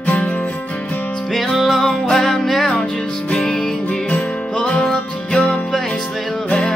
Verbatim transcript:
It's been a long while now, just me and you. Pull up to your place, little